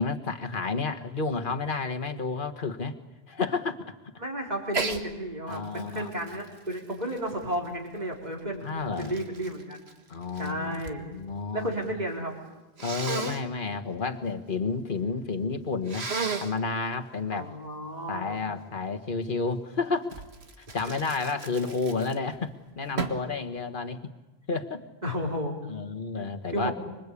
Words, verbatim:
งั้นสายขายเนี่ยยุ่งกับเขาไม่ได้เลยไหมดูเขาถึกนะไม่ไม่ครับเป็นดีเป็นดีว่าเป็นเพื่อนกันนะคือผมก็เรียนนสทเหมือนกันก็เลยแบบเออเพื่อนเป็นดีเป็นดีเหมือนกันใช่แล้วคุณแชมป์ได้เรียนไหมครับเออไม่ไม่ผมก็เรียนศิลป์ศิลป์ศิลป์ญี่ปุ่นนะธรรมดาครับเป็นแบบสายสายชิวๆจำไม่ได้ว่าคืนครูหมดแล้วเนี่ยแนะนำตัวได้อย่างเดียวตอนนี้โอ้โหแต่ก็